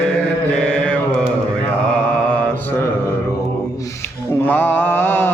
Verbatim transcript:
देव आसरो मा